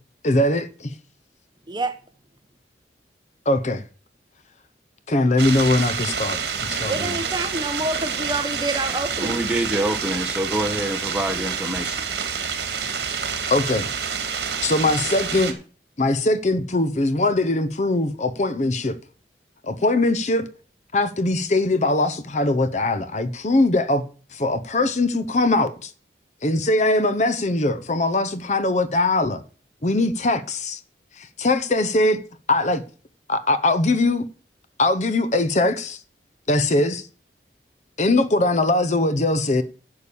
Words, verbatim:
Is that it? Yep. Okay. Can let me know when I can start. start it ain't time no more because we already did our opening. Well, we did your opening, so go ahead and provide the information. Okay. So my second, my second proof is one that it improve appointmentship. Appointmentship have to be stated by Allah subhanahu wa ta'ala. I prove that a, for a person to come out and say I am a messenger from Allah subhanahu wa ta'ala, we need text. Text that said, I like, I, I'll give you, I'll give you a text that says, in the Quran, Allah Azza wa Jal said,